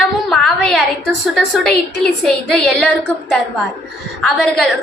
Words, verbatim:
மாவை அரைத்து சுட சுட இட்லி செய்து எல்லோருக்கும் தருவார். அவர்கள்